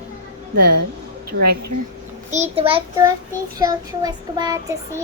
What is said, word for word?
The director. The director of the Social Escobar to see